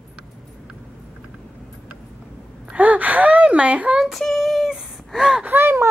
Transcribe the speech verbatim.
Hi, my hunties. Hi, Mom.